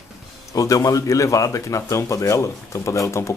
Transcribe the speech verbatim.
Eu dei uma elevada aqui na tampa dela, a tampa dela tá um pouco